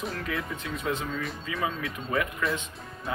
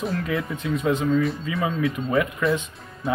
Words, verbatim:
umgeht, beziehungsweise wie man mit WordPress